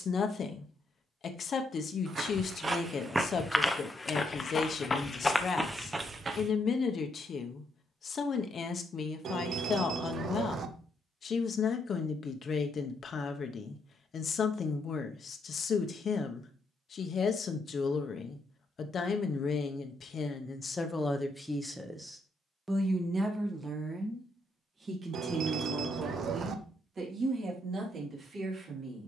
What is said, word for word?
nothing, except as you choose to make it a subject of accusation and distress. In a minute or two, someone asked me if I felt unwell. She was not going to be dragged into poverty and something worse to suit him. She had some jewelry, a diamond ring and pin, and several other pieces. Will you never learn, he continued more quickly, that you have nothing to fear from me?